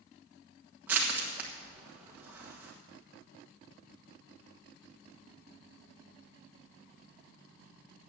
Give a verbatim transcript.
(no speech)